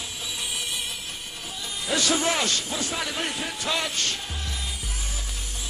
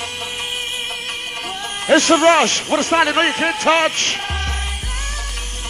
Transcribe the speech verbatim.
It's a rush. What a sign. I know you can't touch.